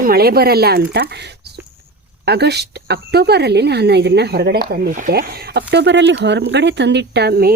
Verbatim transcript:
ಮಳೆ ಬರಲ್ಲ ಅಂತ ಆಗಸ್ಟ್ ಅಕ್ಟೋಬರಲ್ಲಿ ನಾನು ಇದನ್ನು ಹೊರಗಡೆ ತಂದಿಟ್ಟೆ. ಅಕ್ಟೋಬರಲ್ಲಿ ಹೊರಗಡೆ ತಂದಿಟ್ಟ ಮೇ